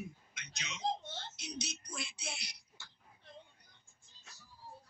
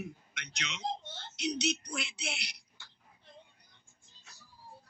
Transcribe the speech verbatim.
Anjo? Hindi pwede.